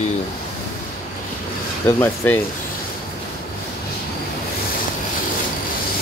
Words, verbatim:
you. There's my face.